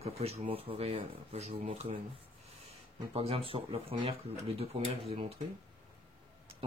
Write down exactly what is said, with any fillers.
Après je vous montrerai, après je vais vous montrer maintenant. Donc par exemple sur la première, que, les deux premières que je vous ai montrées,